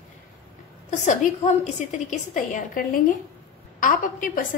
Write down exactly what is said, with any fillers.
तो सभी को हम इसी तरीके से तैयार कर लेंगे। आप अपनी पसंद